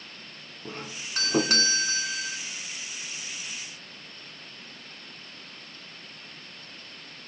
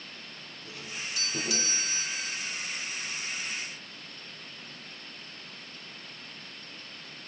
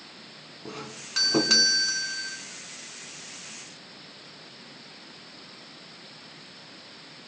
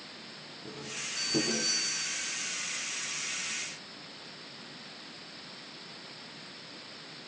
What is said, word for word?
(no speech)